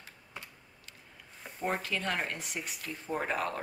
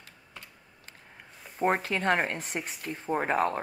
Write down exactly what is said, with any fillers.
one thousand four hundred sixty-four dollars.